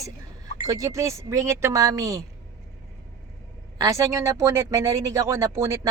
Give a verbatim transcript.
Could you please bring it to mommy? Asan yung napunit? May narinig ako, napunit na